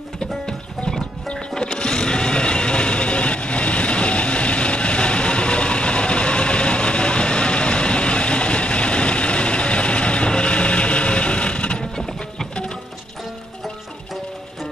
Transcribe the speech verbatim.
(no speech)